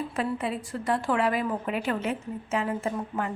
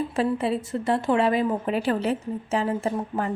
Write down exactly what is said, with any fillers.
पण तरीसुद्धा थोडा वेळ मोकळे ठेवलेत. त्यानंतर मग मान